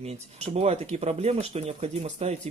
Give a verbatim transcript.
Что бывают такие проблемы, что необходимо ставить